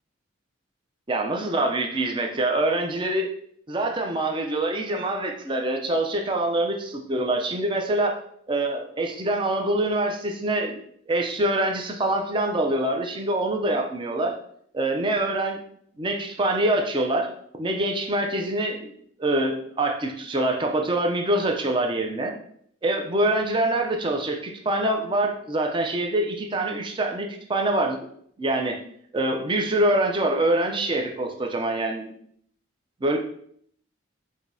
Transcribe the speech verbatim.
Ya nasıl daha büyük bir hizmet ya? Öğrencileri zaten mahvediyorlar, iyice mahvettiler ya. Çalışacak alanlarını kısıtlıyorlar. Şimdi mesela e, eskiden Anadolu Üniversitesi'ne eşli öğrencisi falan filan da alıyorlardı. Şimdi onu da yapmıyorlar. E, ne öğren ne kütüphaneyi açıyorlar, ne gençlik merkezini e, aktif tutuyorlar. Kapatıyorlar, Migros açıyorlar yerine. E, bu öğrenciler nerede çalışacak? Kütüphane var zaten şehirde. iki tane, üç tane kütüphane var. Yani ee, bir sürü öğrenci var. Öğrenci şehri koskocaman yani. Böyle